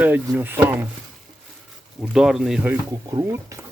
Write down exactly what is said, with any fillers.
Середньо сам ударний гайкокрут.